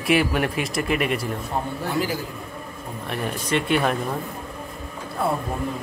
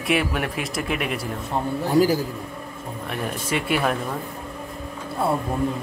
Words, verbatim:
কে মানে ফিস্টে কে ডেকেছিল? আমি ডেকেছিলাম। আচ্ছা, সে কে হয় তোমার? আমার বন্ধু।